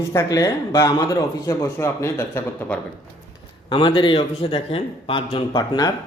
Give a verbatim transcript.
থাকলে বা আমাদের অফিসে বসেও আপনি ব্যবসা করতে পারবেন। আমাদের এই অফিসে দেখেন পাঁচজন পার্টনার,